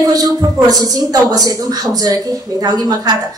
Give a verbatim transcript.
ꯑꯩꯈꯣꯏꯁꯨ ꯄ꯭ꯔꯣꯁꯦꯁꯤꯡ ꯇꯧꯕꯁꯦ ꯑꯗꯨꯝ ꯍꯧꯖꯔꯛꯈꯤ ꯃꯦꯗꯥꯝꯒꯤ ꯃꯈꯥꯗ